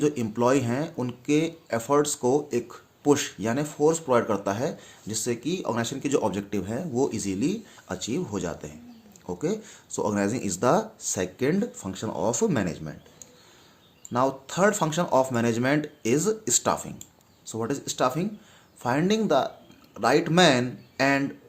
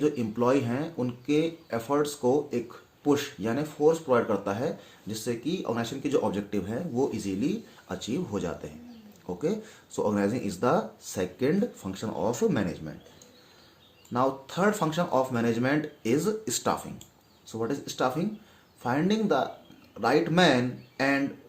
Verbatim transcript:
जो एम्प्लॉय हैं उनके एफर्ट्स को एक पुश यानी फोर्स प्रोवाइड करता है, जिससे कि ऑर्गेनाइजेशन के जो ऑब्जेक्टिव हैं वो इजीली अचीव हो जाते हैं। Okay, so organising is the second function of management. Now third function of management is staffing. So what is staffing? Finding the right man and